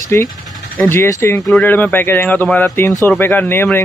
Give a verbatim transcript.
And GST included में package आएगा तुम्हारा तीन सौ रुपये का। नेम